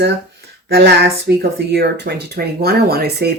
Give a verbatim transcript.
The last week of the year twenty twenty-one. I want to say